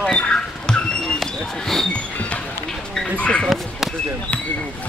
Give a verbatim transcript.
Jeszcze raz powiedziałem.